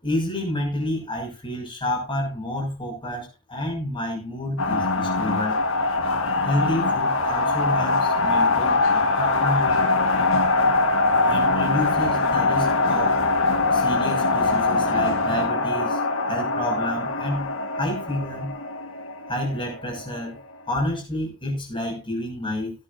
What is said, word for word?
Easily mentally, I feel sharper, more focused, and my mood is stable. Healthy food also helps maintain a calm mind and reduces the risk of serious diseases like diabetes, health problem, and high fever, high blood pressure. Honestly, it's like giving my